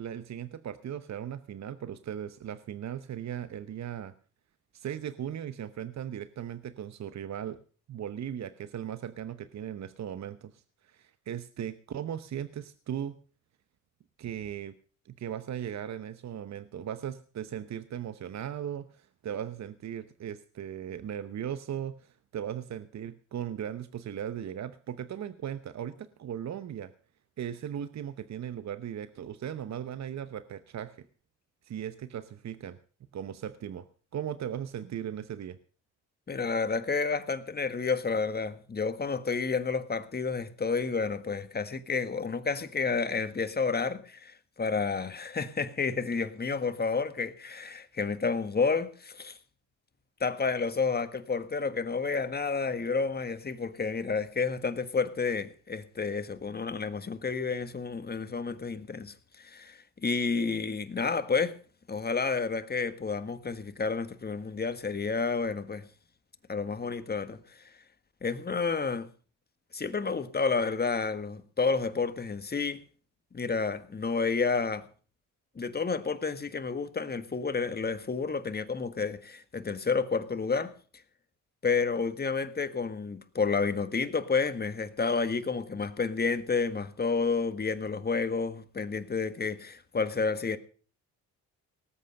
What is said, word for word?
la- el siguiente partido será una final para ustedes. La final sería el día seis de junio y se enfrentan directamente con su rival Bolivia, que es el más cercano que tienen en estos momentos. Este, ¿cómo sientes tú que, que vas a llegar en ese momento? ¿Vas a te sentirte emocionado? ¿Te vas a sentir este, nervioso? ¿Te vas a sentir con grandes posibilidades de llegar? Porque toma en cuenta, ahorita Colombia es el último que tiene el lugar directo. Ustedes nomás van a ir al repechaje si es que clasifican como séptimo. ¿Cómo te vas a sentir en ese día? Mira, la verdad que bastante nervioso, la verdad. Yo cuando estoy viendo los partidos estoy, bueno, pues casi que, uno casi que eh, empieza a orar para y decir, Dios mío, por favor, que, que metan un gol. Tapa de los ojos a aquel portero que no vea nada y bromas y así, porque mira, es que es bastante fuerte este, eso, pues, uno- la emoción que vive en ese, en ese momento es intenso. Y nada, pues, ojalá de verdad que podamos clasificar a nuestro primer mundial, sería, bueno, pues, a lo más bonito, la verdad. Es una... Siempre me ha gustado, la verdad, lo- todos los deportes en sí. Mira, no veía... De todos los deportes en sí que me gustan, el fútbol, el, el fútbol lo tenía como que de tercero o cuarto lugar. Pero últimamente con, por la Vinotinto, pues me he estado allí como que más pendiente, más todo, viendo los juegos, pendiente de que cuál será el siguiente.